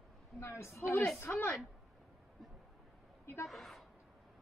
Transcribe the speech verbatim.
Nice. Hold nice. it. Come on. You got this.